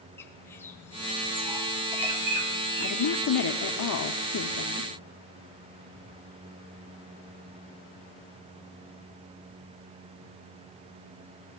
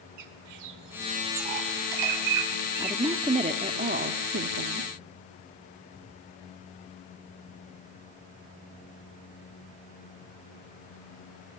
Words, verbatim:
I did not commit it at all, he said.